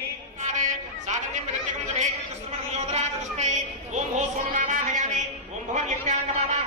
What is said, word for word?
ओम हो सोमनामा हयामि ओम भवन लिंगांगमामा